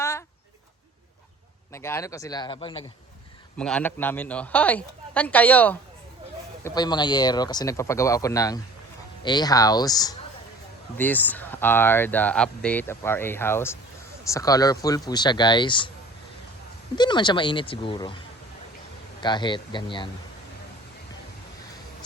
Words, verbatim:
Nag-ano ko sila habang nag mga anak namin oh. Hoy, tan kayo. Ito pa yung mga yero kasi nagpapagawa ako ng A house. These are the update of our A house. Sa colorful po siya, guys. Hindi naman siya mainit siguro. Kahit ganyan.